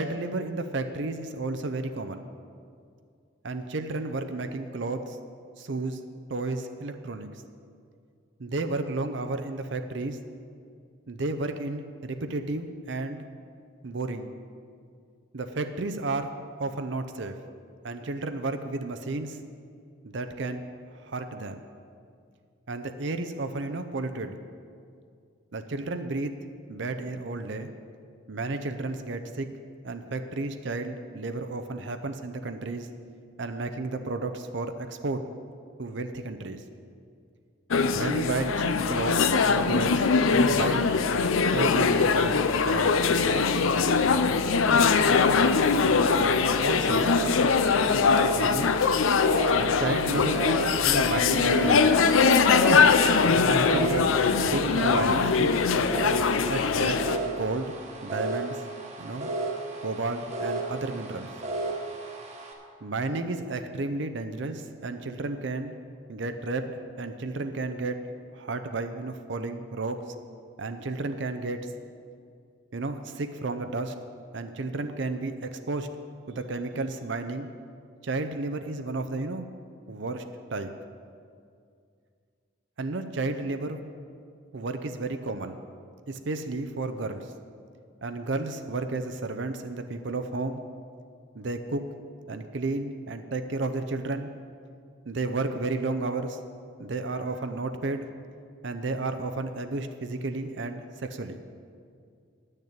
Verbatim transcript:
Child labor in the factories is also very common, and children work making clothes, shoes, toys, electronics. They work long hours in the factories. They work in repetitive and boring. The factories are often not safe, and children work with machines that can hurt them. And the air is often, you know, polluted. The children breathe bad air all day. Many children get sick, and factories child labor often happens in the countries and making the products for export to wealthy countries. Many buy cheap clothes, toys, and bike from the factories. Child labor in the mining industry is common. Gold, diamonds, you know, cobalt, and other minerals. Mining is extremely dangerous, and children can get trapped, and children can get hurt by, you know, falling rocks, and children can get, you know, sick from the dust, and children can be exposed to the chemicals mining. Child labor is one of the, you know, worst type. And, you know, child labor work is very common, especially for girls. And girls work as servants in the people of home. They cook and clean and take care of their children. They work very long hours. They are often not paid, and they are often abused physically and sexually.